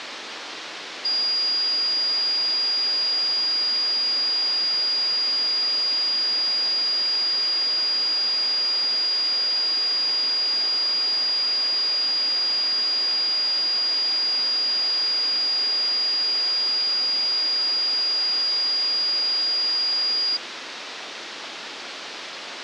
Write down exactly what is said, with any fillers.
(no speech)